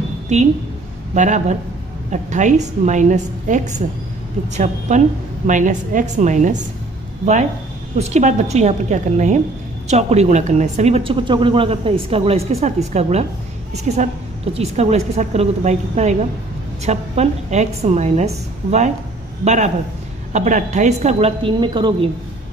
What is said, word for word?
तीन बराबर अट्ठाईस माइनस एक्स छप्पन माइनस एक्स माइनस वाई। उसके बाद बच्चों यहाँ पर क्या करना है, चौकड़ी गुणा करना है। सभी बच्चों को चौकड़ी गुणा करना है, इसका गुणा इसके साथ, इसका गुणा इसके साथ। तो इसका गुणा इसके साथ करोगे तो भाई कितना आएगा, छप्पन एक्स माइनस वाई बराबर। अब बड़ा अट्ठाईस का गुणा तीन में करोगे